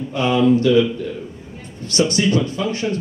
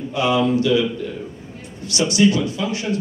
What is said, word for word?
um, the uh, subsequent functions.